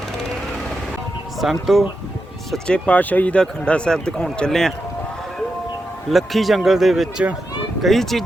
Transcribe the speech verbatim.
ਸੰਗਤੋ ਸੱਚੇ ਪਾਤਸ਼ਾਹੀ ਦਾ ਖੰਡਾ ਸਾਹਿਬ ਦਿਖਾਉਣ ਚੱਲੇ ਆ। ਲੱਖੀ ਜੰਗਲ ਦੇ ਵਿੱਚ ਕਈ ਚੀਜ਼ਾਂ